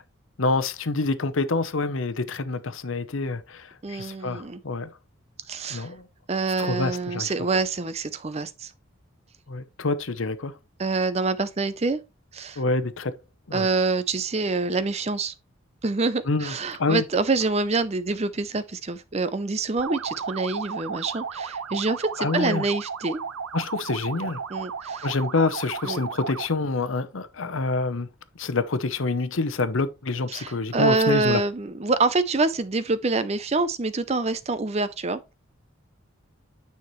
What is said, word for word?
Non, si tu me dis des compétences, ouais, mais des traits de ma personnalité, heu, je sais pas, Mmh. ouais, non, c'est trop vaste, Heu, j'arrive c'est pas. ouais, c'est vrai que c'est trop vaste. Ouais, toi, tu dirais quoi? Heu, dans ma personnalité, Ouais, des traits, ouais. heu, tu sais, heu, la méfiance. Mmh. Ah En oui. fait en fait, j'aimerais bien dé développer ça parce qu'en f heu, on me dit souvent: «Oui, tu es trop naïve, heu, machin» et je dis: «En fait, c'est Ah pas la ouais. naïveté». Moi, je trouve que c'est génial. Mmh, Moi, j'aime pas parce que je trouve que c'est mmh. une protection, heu, hem, c'est de la protection inutile, ça bloque les gens psychologiquement. Au final, ils ont la Hem, ouais, en fait, tu vois, c'est de développer la méfiance, mais tout en restant ouvert, tu vois?